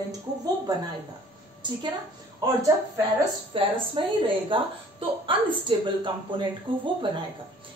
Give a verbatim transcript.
को वो बनाएगा, ठीक है ना। और जब फेरस फेरस में ही रहेगा तो अनस्टेबल कंपोनेंट को वो बनाएगा।